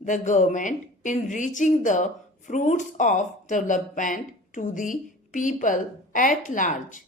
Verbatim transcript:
the government in reaching the fruits of development to the people at large.